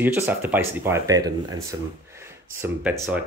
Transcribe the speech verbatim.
You just have to basically buy a bed and, and some some bedside